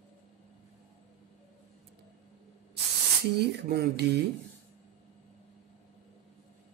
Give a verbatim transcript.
C এবং D